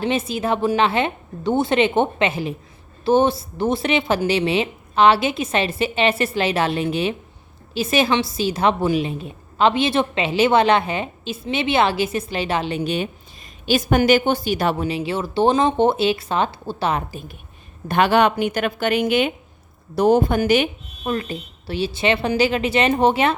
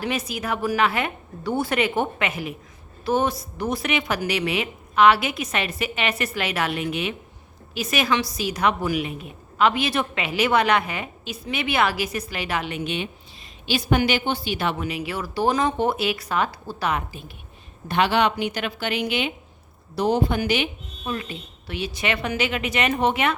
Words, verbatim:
में सीधा बुनना है, दूसरे को पहले। तो दूसरे फंदे में आगे की साइड से ऐसे सिलाई डाल लेंगे, इसे हम सीधा बुन लेंगे। अब ये जो पहले वाला है इसमें भी आगे से सिलाई डाल लेंगे, इस फंदे को सीधा बुनेंगे और दोनों को एक साथ उतार देंगे। धागा अपनी तरफ करेंगे, दो फंदे उल्टे। तो ये छह फंदे का डिजाइन हो गया।